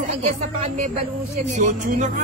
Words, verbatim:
Ang gesa pa kami balong siya. So, tuna ka.